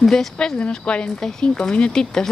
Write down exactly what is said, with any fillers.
Después de unos cuarenta y cinco minutitos